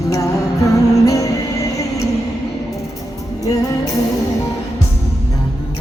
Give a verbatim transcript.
like a man, yeah.